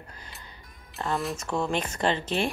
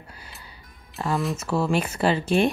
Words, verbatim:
हम इसको मिक्स करके